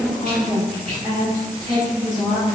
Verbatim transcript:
and taking his arm